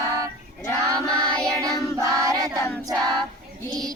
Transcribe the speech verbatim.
रामायणं भारतं च